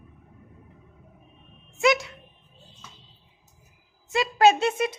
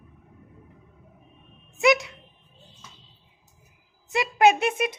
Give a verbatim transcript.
Sit. Sit, Peddi, sit.